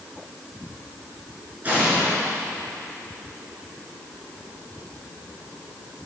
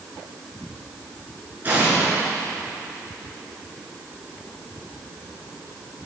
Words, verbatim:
(no speech)